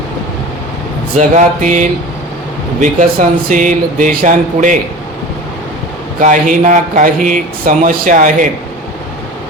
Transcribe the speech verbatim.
जगातील विकसनशील देशांपुढे काही ना काही समस्या आहेत.